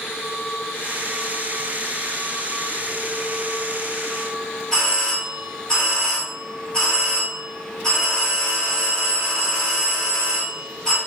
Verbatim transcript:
(no speech)